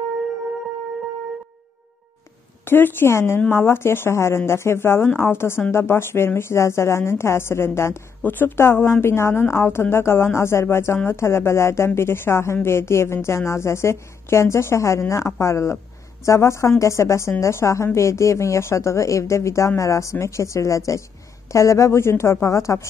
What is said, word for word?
Türkiyənin Malatya şəhərində fevralın altısında baş vermiş zəlzələnin təsirindən uçub dağılan binanın altında qalan Azərbaycanlı tələbələrdən biri Şahin Verdiyevin cənazəsi Gəncə şəhərinə aparılıb. Cavadxan qəsəbəsində Şahin Verdiyevin yaşadığı evdə vida mərasimi keçiriləcək. Tələbə bugün torpağa tapşırılıb.